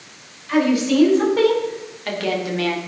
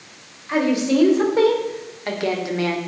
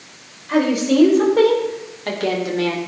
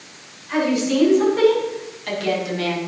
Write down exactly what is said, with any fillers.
"Have you seen something?" again demanded